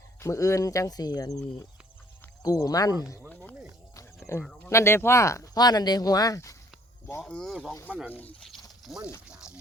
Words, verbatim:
มืออื่นจังเสียนกูมันนั่นเด้พ่อพ่อนั่นเด้หัวบ่เออสองมันนั่นมัน